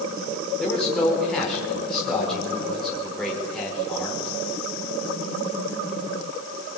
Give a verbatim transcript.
There was no passion in the stodgy movements of the great patched arms.